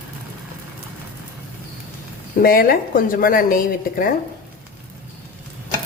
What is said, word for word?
மேலே கொஞ்சமாக நான் நெய் விட்டுக்கிறேன்.